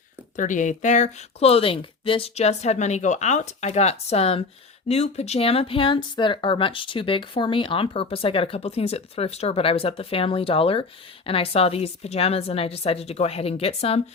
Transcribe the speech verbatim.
thirty-eight there. Clothing. This just had money go out. I got some new pajama pants that are much too big for me on purpose. I got a couple things at the thrift store, but I was at the Family Dollar and I saw these pajamas and I decided to go ahead and get some.